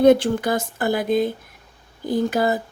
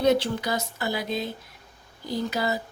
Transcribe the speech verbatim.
జుమ్కాస్ అలాగే ఇంకా